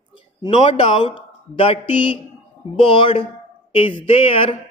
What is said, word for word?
No doubt the tea board is there.